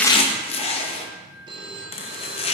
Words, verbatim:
(no speech)